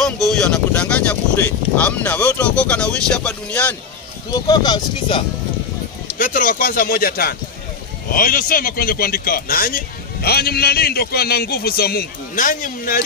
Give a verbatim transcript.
Mungu huyu anakudanganya bure. Hamna, wewe utaokoka na uishi hapa duniani. Kuokoka, sikiza. Petro wa kwanza moja tano. Haijasema kwenye kuandika. Nanyi? Nanyi mnalindwa kwa na nguvu za Mungu. Nanyi mnalindwa